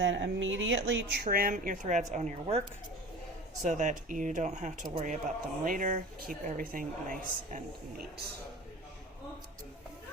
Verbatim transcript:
Then immediately trim your threads on your work so that you don't have to worry about them later. Keep everything nice and neat.